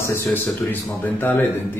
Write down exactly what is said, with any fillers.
S O S Turismo Dentale, dentista